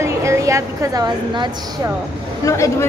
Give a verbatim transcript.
earlier because I was not sure. No, it was